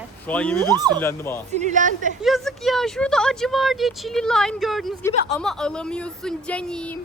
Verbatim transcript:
Şu an yemin ediyorum sinirlendim ha. Sinirlendi. Yazık ya, şurada acı var diye chili lime gördüğünüz gibi ama alamıyorsun canim.